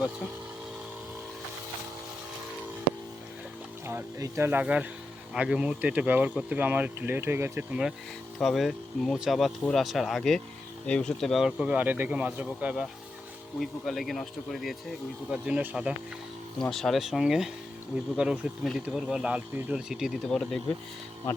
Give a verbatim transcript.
পাচ্ছেন। আর এইটা লাগার আগে মুহূর্তে এটা ব্যবহার করতে হবে। আমার একটু লেট হয়ে গেছে, তোমরা তবে মোচা বা থোর আসার আগে এই ওষুধটা ব্যবহার করবে। আর এ দেখে মাজরা পোকা বা উই পোকা লেগে নষ্ট করে দিয়েছে। উই পোকার জন্য সাদা তোমার সারের সঙ্গে উই পোকার ওষুধ তুমি দিতে পারো বা লাল পিডল ছিটিয়ে দিতে পারো, দেখবে